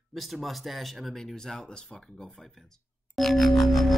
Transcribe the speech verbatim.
Mister Mustache, M M A News out. Let's fucking go, fight fans.